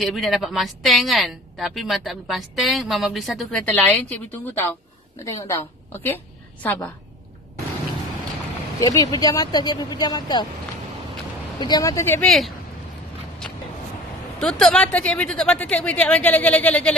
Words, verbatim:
Cik Bi nak dapat Mustang kan. Tapi Mak tak beli Mustang. Mama beli satu kereta lain. Cik Bi tunggu tau. Nak tengok tau. Okey? Sabar. Cik Bi pejam mata. Cik Bi pejam mata. Pejam mata Cik Bi. Tutup mata Cik Bi. Tutup mata Cik Bi. Jalan, jalan, jalan, jalan.